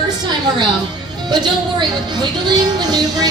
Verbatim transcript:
First time around. But don't worry, with wiggling, maneuvering,